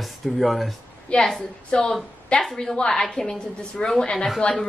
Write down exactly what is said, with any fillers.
To be honest. Yes. So that's the reason why I came into this room, and I feel like